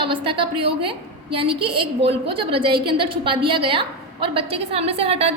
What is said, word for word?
अवस्था का प्रयोग है, यानी कि एक बॉल को जब रजाई के अंदर छुपा दिया गया और बच्चे के सामने से हटा